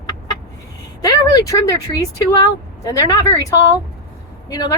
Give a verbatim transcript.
They don't really trim their trees too well, and they're not very tall. You know, they're